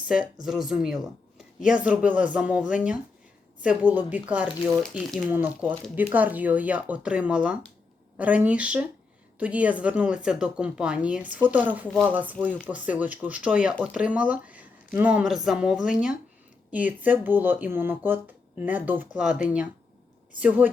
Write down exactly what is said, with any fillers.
все зрозуміло. Я зробила замовлення. Це було бікардіо і імунокод. Бікардіо я отримала раніше. Тоді я звернулася до компанії, сфотографувала свою посилочку, що я отримала, номер замовлення. І це було імунокод не до вкладення. Сьогодні